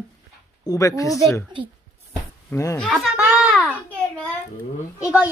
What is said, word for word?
오백 피스. 오백 피스. 네. 아빠, 응? 이거